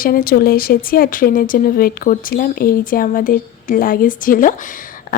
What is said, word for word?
স্টেশনে চলে এসেছি আর ট্রেনের জন্য ওয়েট করছিলাম। এই যে আমাদের লাগেজ ছিল